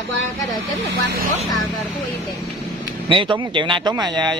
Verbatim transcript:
Qua cái đời chính là qua mười bốn giờ rồi Phú Yên kìa. Nếu trúng chiều nay trúng mà